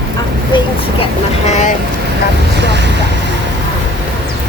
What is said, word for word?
I've been to get my hair cut off.